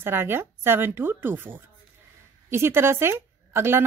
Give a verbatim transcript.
Sir आ गया seven to to four. इसी तरह से अगला